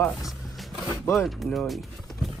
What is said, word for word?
box. But, you know,